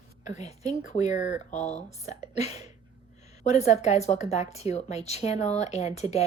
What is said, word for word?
Okay, I think we're all set. What is up, guys? Welcome back to my channel, and today